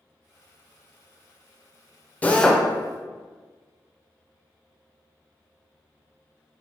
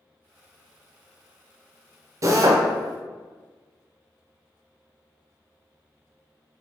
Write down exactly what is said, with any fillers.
(no speech)